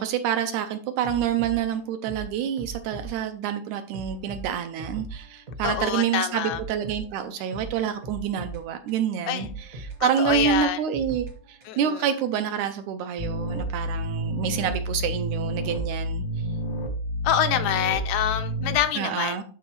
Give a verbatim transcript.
Kasi para sa'kin po parang normal na lang po talaga, eh, sa ta sa dami po nating pinagdaanan. Para talagang Oo, may masabi tama. po talaga yung tao sa'yo kahit wala ka pong ginagawa, Ay, ganyan. Parang totoo normal na po, 'yan. eh. 'Di ba Mm. kayo po ba nakaranas po ba kayo na parang may sinabi po sa inyo na ganyan? Oo naman, um, madami naman. Oo.